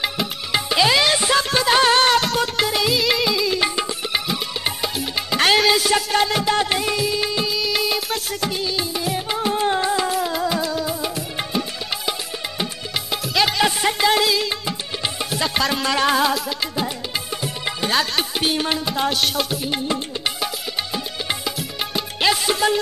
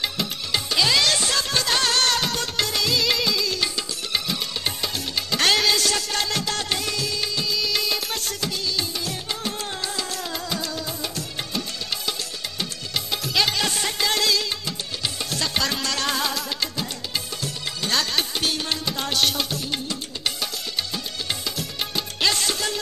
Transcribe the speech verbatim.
ए सपदा पुत्री एवें शकन दा नहीं मस्कीने वो एक सजनी सफर मरागत गए रात पीवन दा शौकीन इस